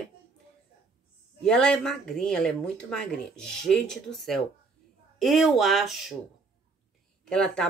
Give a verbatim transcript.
E ela é magrinha, ela é muito magrinha. Gente do céu, eu acho que ela tá